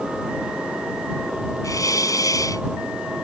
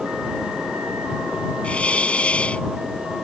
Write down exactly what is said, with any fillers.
(no speech)